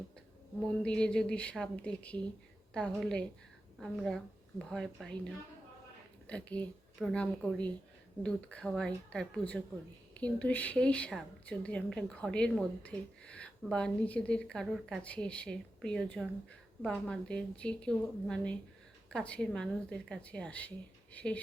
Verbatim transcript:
মন্দিরে যদি সাপ দেখি তাহলে আমরা ভয় পাই না, তাকে প্রণাম করি, দুধ খাওয়াই, তার পুজো করি। কিন্তু সেই সাপ যদি আমরা ঘরের মধ্যে বা নিজেদের কারোর কাছে এসে, প্রিয়জন বা আমাদের যে কেউ মানে কাছের মানুষদের কাছে আসে, সেই